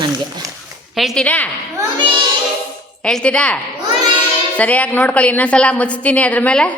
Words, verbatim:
ನನಗೆ ಹೇಳ್ತೀರಾ ಹೇಳ್ತೀರಾ ಸರಿಯಾಗಿ ನೋಡ್ಕೊಳ್ಳಿ ಇನ್ನೊಂದ್ಸಲ ಮುಚ್ತೀನಿ ಅದ್ರ ಮೇಲೆ